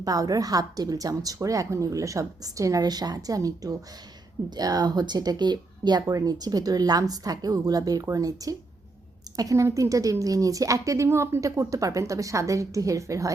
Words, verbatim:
Powder half table চামচ করে। এখন এগুলো সব স্ট্রেনারের সাহায্যে আমি একটু হচ্ছে এটাকে ইয়া করে নিচ্ছি, ভেতরে লাম্পস থাকে ওইগুলো বের করে নিচ্ছি। এখানে আমি তিনটা ডিম দিয়ে নিয়েছি। একটা ডিমও আপনি এটা করতে পারবেন, তবে স্বাদের একটু হেরফের হয়।